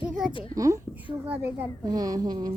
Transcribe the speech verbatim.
ঠিক আছে হুম শুকাবে তারপর হুম হুম